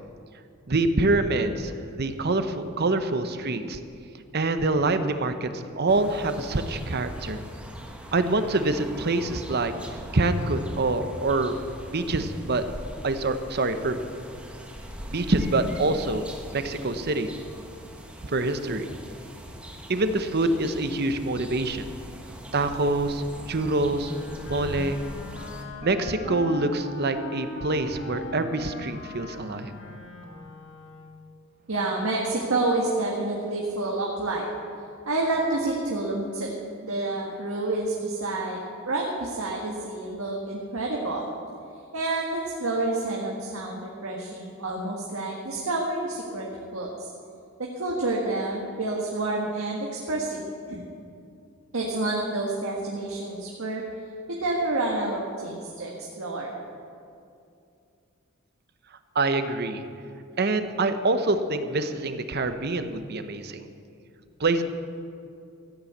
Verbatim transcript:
The pyramids, the colorful, colorful streets, and the lively markets all have such character. I'd want to visit places like Cancun or, or beaches, but I sor- sorry for beaches, but also Mexico City for history. Even the food is a huge motivation. Tacos, churros, mole. Mexico looks like a place where every street feels alive. Yeah, Mexico is definitely full of life. I love to see Tulum too. The ruins beside, right beside the sea look incredible. And explorers head on sound refreshing, almost like discovering secret books. The culture there feels warm and expressive. It's one of those destinations where you never run out of things to explore. I agree. And I also think visiting the Caribbean would be amazing. Place,